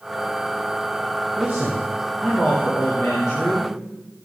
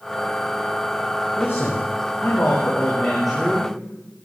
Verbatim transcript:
Listen, I'm all for Old Man Drew.